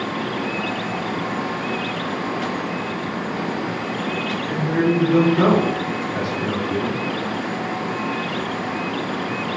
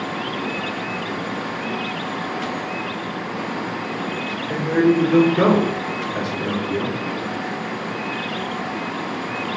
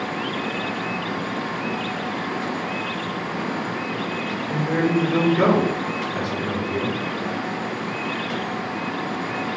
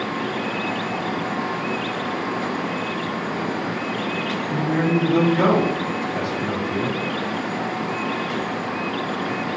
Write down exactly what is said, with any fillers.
And then don't go. That's a no deal.